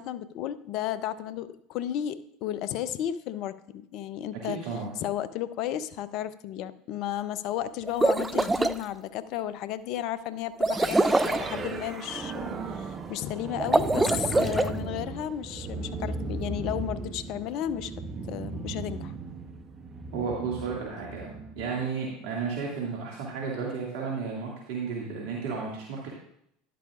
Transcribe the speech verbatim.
بتقول ده ده اعتماده كلي والاساسي في الماركتينج. يعني انت اكيد طبعا. سوقت له كويس هتعرف تبيع، ما ما سوقتش بقى وما عملتش ديزاين على الدكاتره والحاجات دي. انا عارفه ان هي بتبقى حاجات لحد ما مش مش سليمه قوي، بس من غيرها مش مش هتعرف تبيع. يعني لو ما رضيتش تعملها مش هت مش هتنجح. هو بص لك على حاجه، يعني انا شايف انه احسن حاجه دلوقتي هي فعلا هي الماركتنج، ال- ان انت لو ما عملتيش ماركت